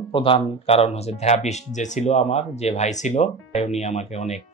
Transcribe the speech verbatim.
প্রধান কারণ হচ্ছে ধ্যাবিস যে ছিল আমার যে ভাই ছিল উনি আমাকে অনেক